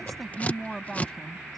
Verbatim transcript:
Just think no more about him.